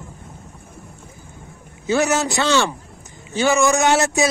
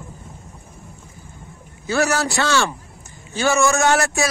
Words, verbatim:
இவர் தான் ஷாம். இவர் ஒரு காலத்தில்